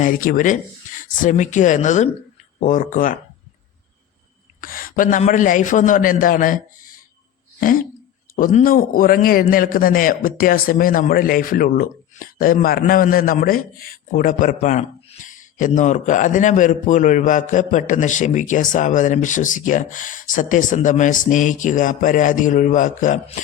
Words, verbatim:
ആയിരിക്കും ഇവർ ശ്രമിക്കുക എന്നതും ഓർക്കുക. അപ്പം നമ്മുടെ ലൈഫ് എന്ന് പറഞ്ഞാൽ എന്താണ്? ഒന്ന് ഉറങ്ങി എഴുന്നേൽക്കുന്ന വ്യത്യാസമേ നമ്മുടെ ലൈഫിലുള്ളൂ. അതായത് മരണമെന്നത് നമ്മുടെ കൂടപ്പിറപ്പാണ് എന്നോർക്കുക. അതിനെ വെറുപ്പുകൾ ഒഴിവാക്കുക, പെട്ടെന്ന് ക്ഷമിക്കുക, സാവധാനം വിശ്വസിക്കുക, സത്യസന്ധമായി സ്നേഹിക്കുക, പരാതികൾ ഒഴിവാക്കുക,